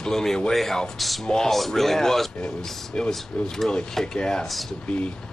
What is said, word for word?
Blew me away how small it really yeah. was. And it was it was it was really kick-ass to be